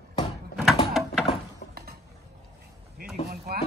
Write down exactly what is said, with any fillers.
Thế thì ngon quá.